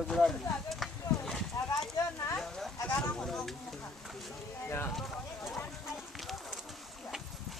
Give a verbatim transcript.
Ya.